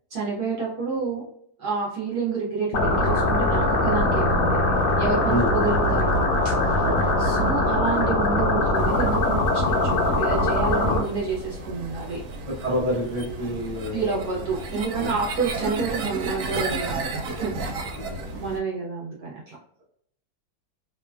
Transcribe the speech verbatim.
చనిపోయేటప్పుడు ఆ feeling regret లెక్క చూసుకుంటే నాకొక్కదానికే ఉండేది. ఎవరి పనులు వదులుకోవాలి. సో, అలాంటివి ఉండకూడదు అనేది నాకన్నా ఫస్ట్ నుంచి ఉంటది. ఏదైనా చేయాలంటే ముందే చేసేసుకొని ఉండాలి. తర్వాత రిగ్రెట్ ఫీల్ అవ్వద్దు. ఎందుకంటే ఆఫ్టర్ చనిపోయిన మనమే కదా! అందుకని అట్లా.